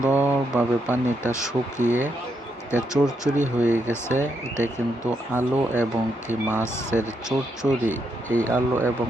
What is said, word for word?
সুন্দরভাবে পানিটা শুকিয়ে এটা চচ্চড়ি হয়ে গেছে। এটা কিন্তু আলু এবং কি মাছের চচ্চড়ি। এই আলু এবং